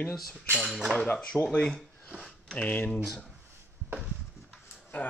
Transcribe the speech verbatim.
which I'm going to load up shortly, and uh,